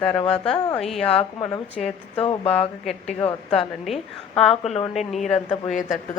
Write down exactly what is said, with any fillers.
తర్వాత ఈ ఆకు మనం చేతితో బాగా గట్టిగా ఒత్తాలండి. ఆకులో ఉండే నీరంతా పోయేటట్టుగా